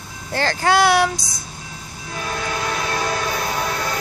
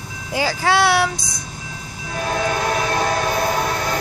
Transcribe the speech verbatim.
There it comes.